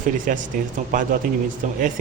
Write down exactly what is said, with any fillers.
Oferecer assistência, são parte do atendimento, então é